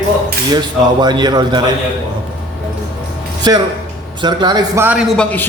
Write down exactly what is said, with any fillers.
Two years, uh, one year old na rin. One year old. Sir, Sir Clarence, maaari mo bang i-share